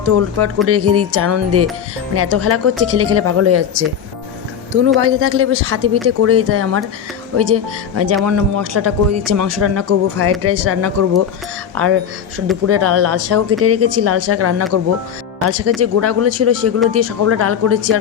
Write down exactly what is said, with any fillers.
তো উলটপাট করে রেখে দিচ্ছে আনন্দে, মানে এত খেলা করছে, খেলে খেলে পাগল হয়ে যাচ্ছে। তনু বাড়িতে থাকলে বেশ হাতে পিঠে করেই যায় আমার, ওই যে যেমন মশলাটা করে দিচ্ছে, মাংস রান্না করব, ফ্রাইড রাইস রান্না করব, আর দুপুরে লাল শাকও কেটে রেখেছি, লাল শাক রান্না করব। লাল শাকের যে গোড়াগুলো ছিল সেগুলো দিয়ে সকালবেলা ডাল করেছি, আর